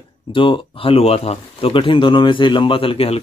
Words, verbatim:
जो हल हुआ था। तो कठिन दोनों में से लंबा चल के हल